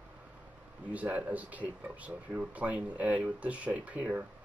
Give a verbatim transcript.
use that as a capo. So if you were playing the A with this shape here,